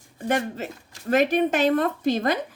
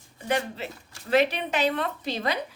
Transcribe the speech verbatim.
the waiting time of P one